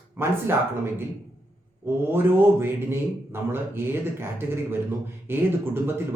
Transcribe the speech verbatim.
മനസ്സിലാക്കണമെങ്കിൽ ഓരോ വേർഡിനെയും നമ്മൾ ഏത് കാറ്റഗറിയിൽ വരുന്നു, ഏത് കുടുംബത്തിൽ